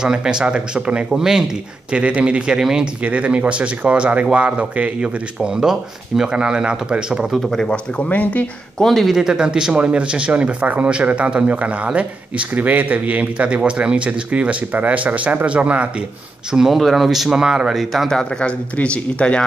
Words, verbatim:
ne pensate qui sotto nei commenti, chiedetemi dei chiarimenti, chiedetemi qualsiasi cosa a riguardo che io vi rispondo. Il mio canale è nato per, soprattutto per i vostri commenti. Condividete tantissimo le mie recensioni per far conoscere tanto il mio canale, iscrivetevi e invitate i vostri amici ad iscriversi per essere sempre aggiornati sul mondo della nuovissima Marvel e di tante altre case editrici italiane